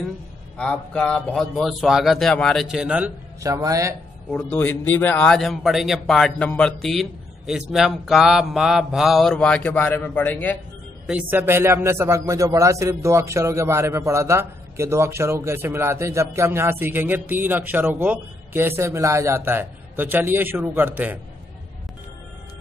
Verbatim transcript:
आपका बहुत बहुत स्वागत है हमारे चैनल समय उर्दू हिंदी में। आज हम पढ़ेंगे पार्ट नंबर तीन। इसमें हम का, मा, भा और वा के बारे में पढ़ेंगे। तो इससे पहले हमने सबक में जो पढ़ा सिर्फ दो अक्षरों के बारे में पढ़ा था कि दो अक्षरों को कैसे मिलाते हैं, जबकि हम यहाँ सीखेंगे तीन अक्षरों को कैसे मिलाया जाता है। तो चलिए शुरू करते हैं।